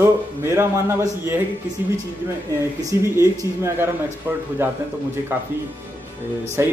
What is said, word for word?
तो मेरा मानना बस ये है कि किसी भी चीज़ में किसी भी एक चीज़ में अगर हम एक्सपर्ट हो जाते हैं तो मुझे काफ़ी सही